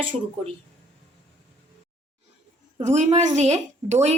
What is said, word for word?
শুরু করি। রুই মাছ দিয়ে দই